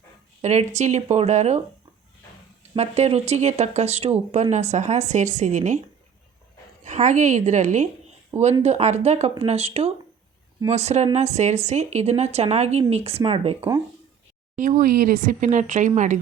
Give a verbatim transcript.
Red chilli powder ಮತ್ತು ರುಚಿಗೆ ತಕ್ಕಷ್ಟು ಉಪ್ಪನ್ನು ಸಹ ಸೇರಿಸಿದ್ದೀನಿ. ಹಾಗೆ ಇದರಲ್ಲಿ ಒಂದು ಅರ್ಧ ಕಪ್ನಷ್ಟು ಮೊಸರನ್ನು ಸೇರಿಸಿ ಇದನ್ನು ಚೆನ್ನಾಗಿ ಮಿಕ್ಸ್ ಮಾಡಬೇಕು. ನೀವು ಈ ರೆಸಿಪಿನ ಟ್ರೈ ಮಾಡಿದ್ದೀರಾ?